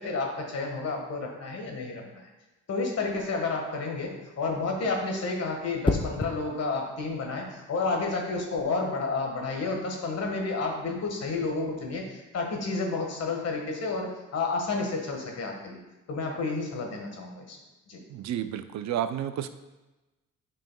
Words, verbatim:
फिर आपका चयन होगा आपको रखना है या नहीं रखना है। तो इस तरीके से अगर आप करेंगे और बहुत ही आपने सही कहा कि दस पंद्रह लोगों का आप टीम बनाएँ और आगे जाके उसको और बढ़ा अ, बढ़ाइए और दस पंद्रह में भी आप बिल्कुल सही लोगों को चुनिए ताकि चीज़ें बहुत सरल तरीके से और अ, आसानी से चल सके आपके लिए। तो मैं आपको यही सलाह देना चाहूँगा इसमें। जी। जी, बिल्कुल, जो आपने मेरे को स